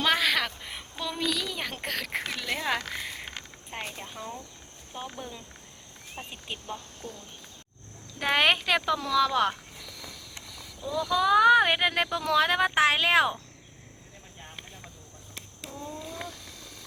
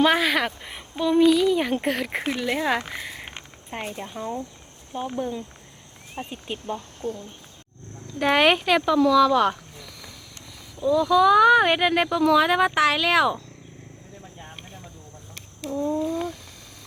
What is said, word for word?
มากบ่มีอย่างเกิดขึ้นเลยค่ะใส่เดี๋ยวเขาล้อเบิงว่าสิติดบ่กุ้งได้ได้ปลาหมอบ่โอ้โหเวทได้ปลาหมอแต่ว่าตายแล้วไม่ได้มายามไม่ได้มาดูมันเนาะโอ้